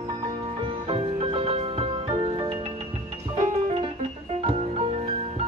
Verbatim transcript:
(no speech)